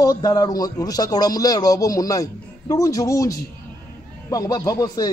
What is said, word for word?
dala rushaka rwa mulero wabo munai ndurunji runji bango babva bose